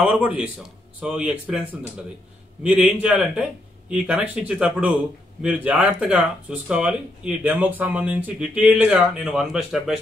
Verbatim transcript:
Cover కూడా చేసాం. So ఈ ఎక్స్పీరియన్స్ ఉంటుంది. మీరు ఏం చేయాలంటే ఈ కనెక్షన్ ఇచ్చేటప్పుడు మీరు జాగ్రత్తగా చూసుకోవాలి. ఈ డెమోకి సంబంధించి డీటెయిల్డ్ గా నేను వన్ బై స్టెప్ బై